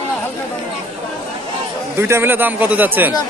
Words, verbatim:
দুইটা মিলে দাম কত যাচ্ছেন?